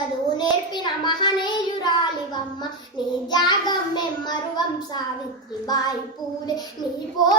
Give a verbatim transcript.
చదువు నేర్పిన మహనీయురాలివమ్మ, నీ త్యాగం మెమ్మరువం సావిత్రిబాయి పూలే. నీ పో